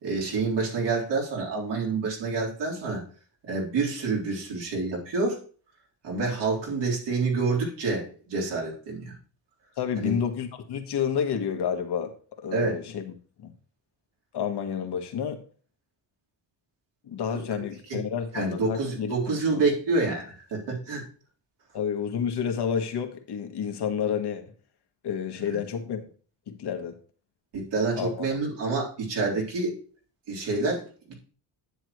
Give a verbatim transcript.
eee, şeyin başına geldikten sonra, Almanya'nın başına geldikten sonra, eee, bir sürü, bir sürü şey yapıyor ve halkın desteğini gördükçe cesaretleniyor. Tabii bin Hani dokuz yüz otuz üç yılında geliyor galiba eee, Evet. şey Almanya'nın başına. Daha yani İki general yani komutan kaç dokuz sene dokuz yıl bekliyor yani. Tabii uzun bir süre savaş yok. İ insanlar hani eee, şeyden çok memnun Hitler'den. Hitler'den çok Alman memnun ama içerideki şeyler